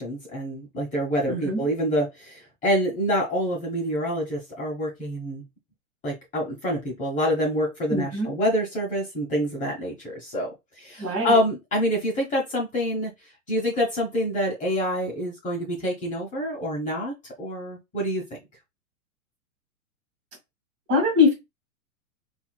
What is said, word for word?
predictions and like they're weather Mhm. people, even the and not all of the meteorologists are working like out in front of people. A lot of them work for the National Mhm. Weather Service and things of that nature. So, Right. um, I mean, if you think that's something, do you think that's something that A I is going to be taking over or not? Or what do you think? Part of me